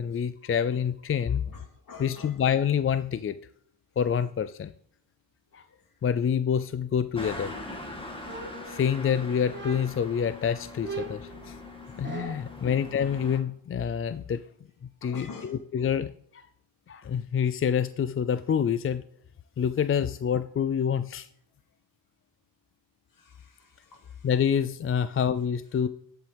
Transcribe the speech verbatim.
when we travel in train, we used to buy only one ticket for one person, but we both should go together, saying that we are twins or we are attached to each other. Many times, even uh, the ticket ticket figure, he said us to show the proof. He said, "Look at us. What proof you want?" That is uh, how we used to.